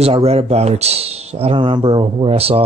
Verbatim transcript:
I read about it, I don't remember where I saw